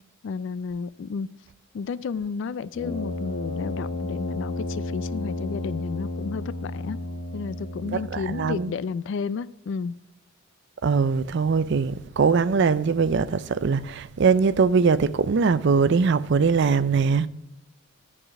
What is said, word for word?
Là là là, ừm, nói chung nói vậy chứ một người lao động để mà lo cái chi phí sinh hoạt cho gia đình thì nó cũng hơi vất vả á, nên là tôi cũng Vất đang vả kiếm việc lắm. để làm thêm á. Ừm. Ừ, thôi thì cố gắng lên chứ bây giờ thật sự là như, như tôi bây giờ thì cũng là vừa đi học vừa đi làm nè.